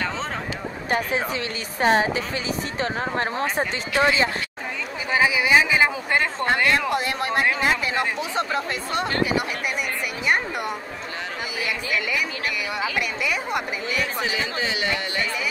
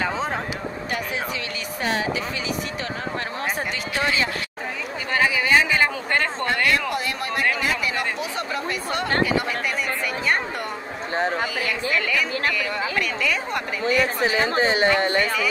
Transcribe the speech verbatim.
Lavoro. Estás sensibilizada, te felicito, Norma, hermosa tu historia. Y para que vean que las mujeres podemos. También podemos, imagínate, nos puso profesor que nos estén enseñando. Claro. Y excelente, aprender o aprender. Muy excelente la, la enseñanza.